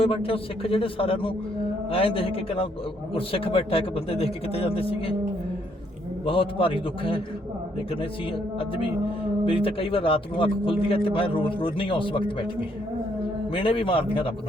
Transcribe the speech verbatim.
ਬੈਠੇ ਸਿੱਖ ਜਿਹੜੇ ਸਾਰਿਆਂ ਨੂੰ ਐਂ ਦੇਖ ਕੇ ਕਹਿੰਦਾ ਗੁਰਸਿੱਖ ਬੈਠਾ ਇੱਕ ਬੰਦੇ ਦੇਖ ਕੇ ਕਿਤੇ ਜਾਂਦੇ ਸੀਗੇ। ਬਹੁਤ ਭਾਰੀ ਦੁੱਖ ਹੈ ਦੇਖਣੇ ਸੀ। ਅੱਜ ਵੀ ਮੇਰੀ ਤਾਂ ਕਈ ਵਾਰ ਰਾਤ ਨੂੰ ਅੱਖ ਖੁੱਲ੍ਹਦੀ ਹੈ ਅਤੇ ਮੈਂ ਰੋਜ਼ ਰੋਜ਼ ਨਹੀਂ ਉਸ ਵਕਤ ਬੈਠ ਕੇ ਮਿਹਣੇ ਵੀ ਮਾਰਦੀਆਂ ਰੱਬ ਨੂੰ।